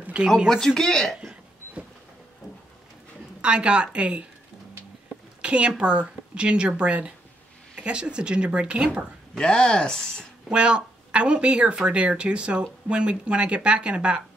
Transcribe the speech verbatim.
gave oh, me. Oh, what'd you get? I got a camper gingerbread. I guess it's a gingerbread camper. Yes. Well, I won't be here for a day or two, so when we when I get back in about